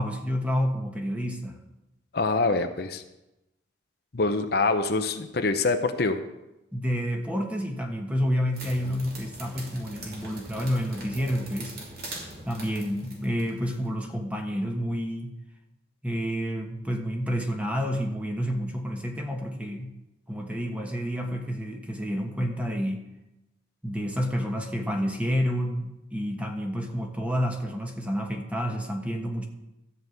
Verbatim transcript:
es que yo trabajo como periodista. Ah, vea, pues. Vos, ah, vos sos periodista deportivo. De deportes y también pues obviamente hay uno que está pues como involucrado en lo del noticiero, entonces también eh, pues como los compañeros muy eh, pues muy impresionados y moviéndose mucho con este tema porque como te digo, ese día fue que se, que se dieron cuenta de, de estas personas que fallecieron y también pues como todas las personas que están afectadas están pidiendo mucho